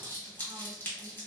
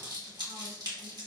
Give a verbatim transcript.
(no speech)